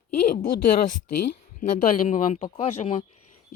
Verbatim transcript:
І буде рости. Надалі ми вам покажемо,